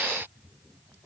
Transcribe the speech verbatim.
(no speech)